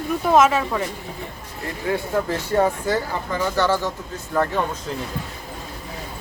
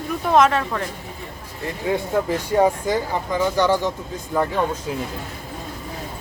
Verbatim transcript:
দ্রুত অর্ডার করেন। এই ড্রেসটা বেশি আছে, আপনারা যারা যত পিস লাগে অবশ্যই নেবেন।